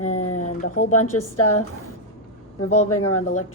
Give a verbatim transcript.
and a whole bunch of stuff revolving around electricity.